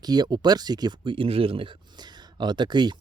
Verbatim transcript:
є у персиків, у інжирних, такий